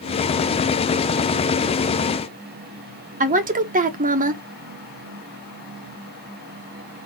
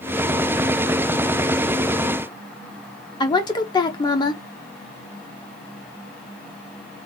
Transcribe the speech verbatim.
I want to go back, Mama.